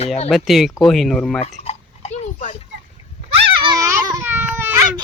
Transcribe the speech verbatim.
બધી કોહિનૂર માંથી